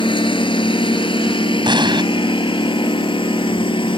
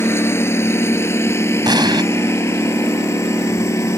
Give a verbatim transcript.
(no speech)